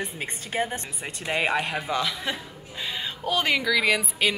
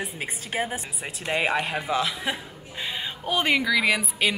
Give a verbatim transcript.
mixed together. So today I have uh, all the ingredients in